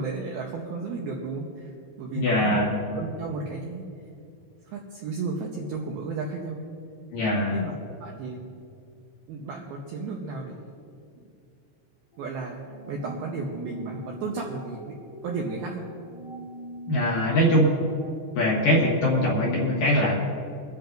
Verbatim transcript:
Đấy lại là không không giúp ích được, đúng không? Bởi vì mỗi người Yeah. cho nhau một cái phát xứ xu hướng phát triển chung của mỗi quốc gia khác nhau. Như Yeah. bản thân bạn thì, ừm, bạn có chiến lược nào để, gọi là, bày tỏ quan điểm của mình mà vẫn tôn trọng được người người quan điểm người khác không? À, nói chung về cái việc tôn trọng quan điểm người khác là